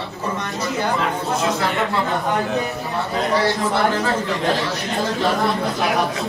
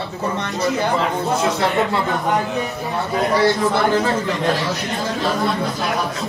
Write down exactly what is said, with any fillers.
Comandia,